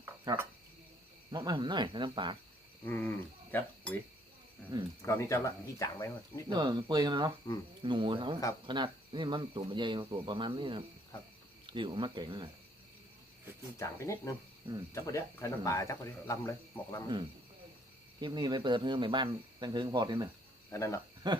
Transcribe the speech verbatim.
ครับมอกมาหน่อยน้ำปลาอืมจัดวิอืมตอนนี้จะละที่จางไปมั้ยนิดนึงเออเปื่อยกันเนาะหนูครับขนาดนี่มันตัวมันใหญ่ตัวประมาณนี้ครับที่ผมมาเก่งน่ะที่จางไปนิดนึงจับไปเด้อใช้น้ำปลาจับไปเด้อลำเลยหมกลำคลิปนี้ไปเปิดเพื่อนในบ้านตั้งถึงพอที่หนึ่งอันนั้นเนาะ